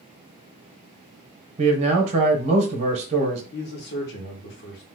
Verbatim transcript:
We have now tried most of our stores. Ease the searching of the first